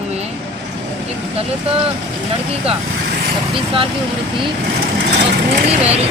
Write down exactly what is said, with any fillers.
में एक दलित लड़की का छब्बीस साल की उम्र थी और गूंगी बहरी